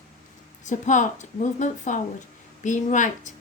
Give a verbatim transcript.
Support, movement forward, being right,